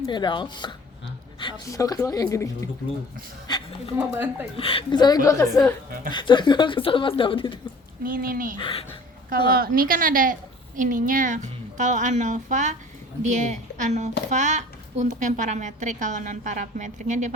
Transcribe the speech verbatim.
Ya dong. Hah? Lo kan yang gini. Duduk lu. Itu mau bantai. Soalnya gue kesel. Soalnya gue kesel pas dapet itu. Nih nih nih. Kalau ini kan ada ininya. Hmm. Kalau ANOVA dia ANOVA untuk yang parametrik, kalau non parametriknya dia